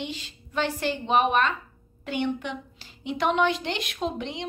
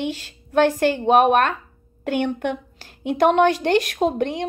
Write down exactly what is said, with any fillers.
vai ser igual a trinta. Então, nós descobrimos